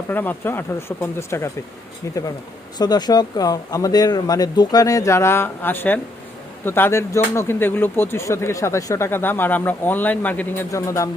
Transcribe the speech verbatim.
আপনারা মাত্র আঠারোশো পঞ্চাশ টাকাতে নিতে পারবেন। সো দর্শক, আমাদের মানে দোকানে যারা আসেন তো তাদের জন্য কিন্তু এগুলো পঁচিশশো থেকে সাতাশশো টাকা দাম, আর আমরা অনলাইন মার্কেটিংয়ের জন্য দাম